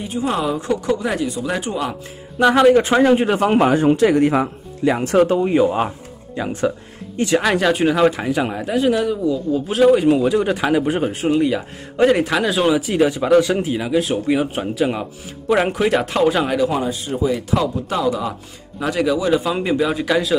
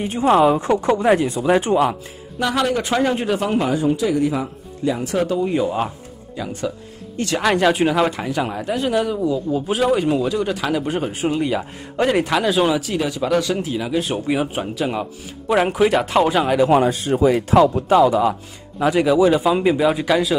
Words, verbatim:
一句话啊，扣扣不太紧，锁不太住啊。那它的一个穿上去的方法是从这个地方，两侧都有啊，两侧一直按下去呢，它会弹上来。但是呢，我我不知道为什么我这个就弹的不是很顺利啊。而且你弹的时候呢，记得是把它的身体呢跟手臂呢转正啊，不然盔甲套上来的话呢是会套不到的啊。那这个为了方便不要去干涉